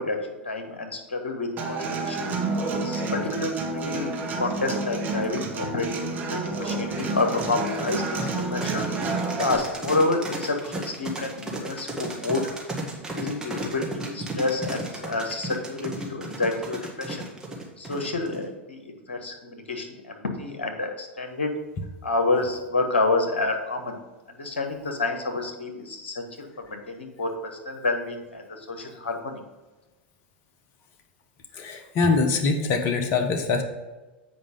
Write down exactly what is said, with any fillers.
production time and struggle with innovation. But it is important that driving operating machinery or performing tasks. Moreover, insufficient sleep and illness for mood, irritability, stress, and uh, susceptibility to anxiety or depression. Social anxiety affects communication, empathy, and extended hours, work hours are common. Understanding the science of sleep is essential for maintaining both personal well-being and the social harmony. And the sleep cycle itself is fascinating.